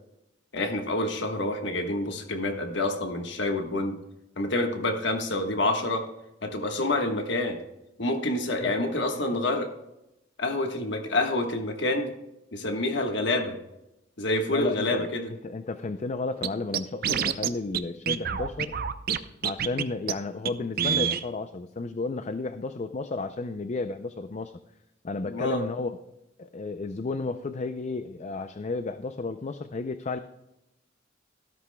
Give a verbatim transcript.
يعني احنا في اول الشهر واحنا جايبين بص كميات قد ايه اصلا من الشاي والبن. لما تعمل كوبايه بخمسه ودي بعشره هتبقى سمعه للمكان. وممكن نس... يعني ممكن اصلا نغير قهوه المك... قهوه المكان نسميها الغلابه، زي فول لا لا انت الغلابه كده. انت انت فهمتني غلط يا معلم. انا مش هقصد نخلي الشاي ب حداشر عشان يعني هو بالنسبه لنا يبقى شهر عشرة، بس انا مش بقول نخليه ب حداشر و12 عشان نبيع ب حداشر و12. انا بتكلم ان ما هو آه، الزبون المفروض هيجي ايه، آه، عشان هيبقى ب حداشر ولا اتناشر فهيجي يدفع لي